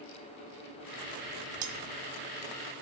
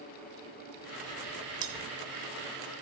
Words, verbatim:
(no speech)